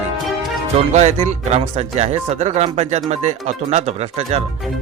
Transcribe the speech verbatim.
डोणगाव येथील ग्रामस्थांची आहे. सदर ग्रामपंचायतमध्ये अतोनात भ्रष्टाचार